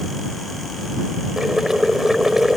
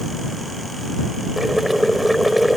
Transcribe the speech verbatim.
(no speech)